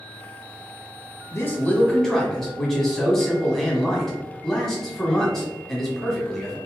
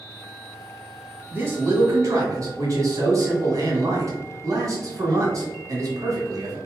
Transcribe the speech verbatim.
This little contrivance, which is so simple and light, lasts for months and is perfectly effective.